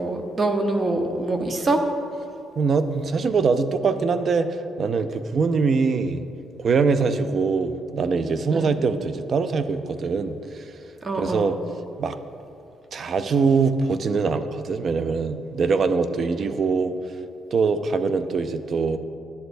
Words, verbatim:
어, 너 오늘 뭐, 뭐 있어? 어, 나 사실 뭐 나도 똑같긴 한데 나는 그 부모님이 고향에 사시고 나는 이제 스무 살 응. 때부터 이제 따로 살고 있거든. 어, 어. 그래서 막 자주 보지는 않거든. 왜냐면 내려가는 것도 일이고 또 가면은 또 이제 또